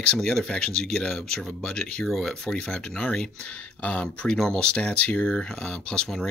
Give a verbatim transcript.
some of the other factions, you get a sort of a budget hero at forty-five denarii. Um, pretty normal stats here, uh, plus one